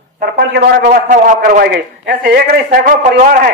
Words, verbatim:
सरपंच के द्वारा व्यवस्था वहां करवाई गई। ऐसे एक नहीं सैकड़ों परिवार हैं